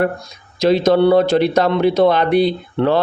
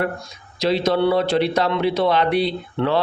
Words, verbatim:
চৈতন্য চরিতামৃত আদি ন